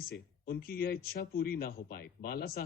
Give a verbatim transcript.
से उनकी यह इच्छा पूरी ना हो पाई। बाला साहब